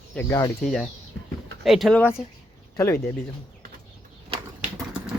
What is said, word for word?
એક ગાડી થઈ જાય એ ઠલવા છે ઠલવી દે બીજું